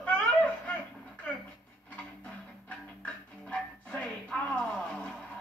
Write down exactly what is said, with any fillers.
Say ah.